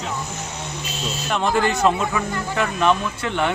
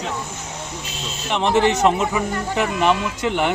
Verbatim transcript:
আমাদের এই সংগঠনটার নাম হচ্ছে লায়ন্স